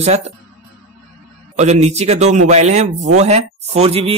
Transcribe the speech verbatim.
साथ। और जो नीचे के दो मोबाइल हैं वो है फोर जीबी